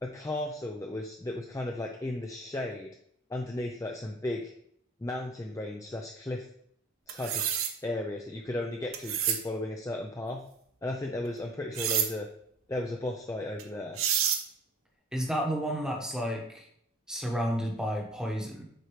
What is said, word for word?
a castle that was that was kind of like in the shade underneath like some big mountain range slash cliff type of areas that you could only get to through following a certain path. And I think there was, I'm pretty sure there was a there was a boss fight over there. Is that the one that's like surrounded by poison?